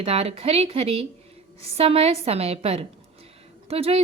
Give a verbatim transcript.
खरी खरी समय समय पर। तो जो